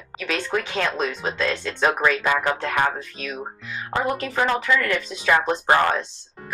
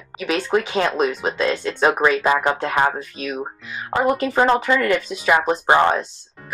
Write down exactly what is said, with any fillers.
You basically can't lose with this. It's a great backup to have if you are looking for an alternative to strapless bras.